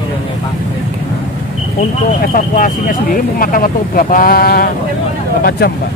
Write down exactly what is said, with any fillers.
Untuk evakuasinya sendiri memakan waktu berapa berapa jam, Pak?